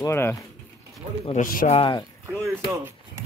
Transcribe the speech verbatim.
What a, what a shot. Kill yourself.